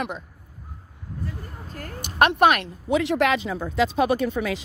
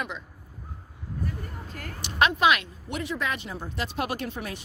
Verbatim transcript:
Number. Is everything okay? I'm fine. What is your badge number? That's public information.